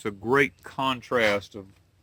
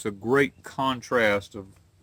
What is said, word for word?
It's a great contrast of